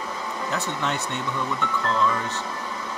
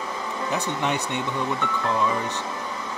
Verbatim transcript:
That's a nice neighborhood with the cars.